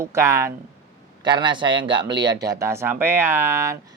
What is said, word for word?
Bukan, karena saya nggak melihat data sampean,